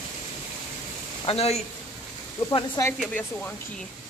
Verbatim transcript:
I know it. Look on the side here, but you see one key.